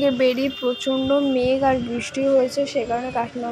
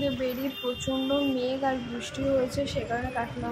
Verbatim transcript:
বেরিয়ে প্রচণ্ড মেঘ আর বৃষ্টি হয়েছে, সে কারণে কাকিমা